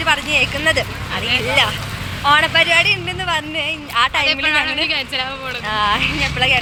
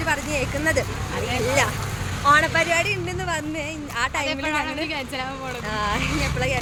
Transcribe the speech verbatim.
പറഞ്ഞു കേൾക്കുന്നത് അറിയില്ല. ഓണപരിപാടി ഉണ്ടെന്ന് പറഞ്ഞ് ആ ടൈമിൽ ഞങ്ങൾ എപ്പോഴാ